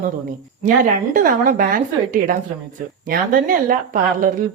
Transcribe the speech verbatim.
തോന്നി. ഞാൻ രണ്ട് തവണ ബാങ്ക്സ് വെട്ടി ഇടാൻ ശ്രമിച്ചു. ഞാൻ തന്നെയല്ല, പാർലറിൽ